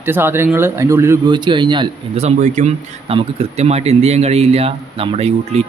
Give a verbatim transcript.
മറ്റ് സാധനങ്ങൾ അതിൻ്റെ ഉള്ളിൽ ഉപയോഗിച്ച് കഴിഞ്ഞാൽ എന്ത് സംഭവിക്കും? നമുക്ക് കൃത്യമായിട്ട് എന്ത് ചെയ്യാൻ കഴിയില്ല? നമ്മുടെ യൂട്ടിലിറ്റി